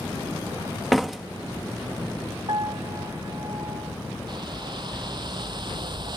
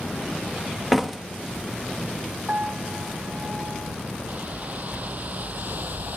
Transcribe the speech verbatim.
(no speech)